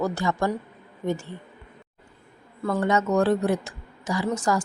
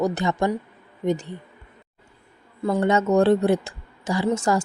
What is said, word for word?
उद्यापन विधि। मंगला गौरी व्रत धार्मिक शास्त्र